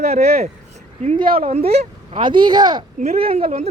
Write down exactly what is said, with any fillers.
இந்தியாவில் வந்து அதிக மிருகங்கள் வந்து